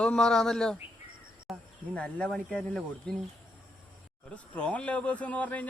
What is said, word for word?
മാറാന്നല്ലോ. നീ നല്ല പണിക്കാരനല്ലേ കൊടുത്തിനി. ഒരു സ്ട്രോങ് ലേബേഴ്സ് എന്ന് പറഞ്ഞു കഴിഞ്ഞാൽ